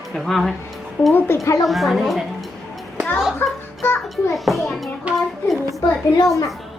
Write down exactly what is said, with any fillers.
เดี๋ยวพ่อให้โอ้ปิดพัดลมก่อนเลยแล้วก็ก็เหงื่อแตกเนี่ยพอถึงเปิดพัดลมอ่ะ